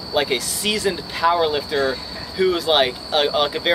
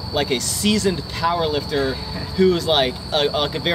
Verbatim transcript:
like a seasoned power lifter who's like a, like a very